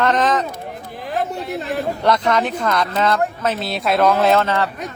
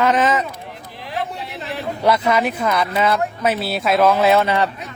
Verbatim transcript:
นะราคานี่ขาดนะครับไม่มีใครร้องแล้วนะครับ